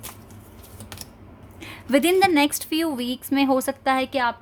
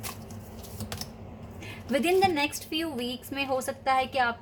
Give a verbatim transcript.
with in the next few weeks में हो सकता है कि आप